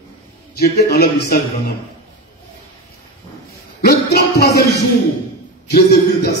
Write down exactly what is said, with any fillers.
J'étais dans leur visage vraiment. Le trente-troisième jour, je les ai vus vers